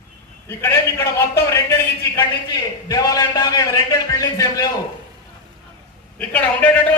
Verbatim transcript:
ఇక్కడేమి ఇక్కడ మొత్తం రెండేళ్ళు ఇచ్చి ఇక్కడి నుంచి దేవాలయం దాకా రెండేళ్ళు బిల్డింగ్స్ ఏం లేవు. ఇక్కడ ఉండేటటువంటి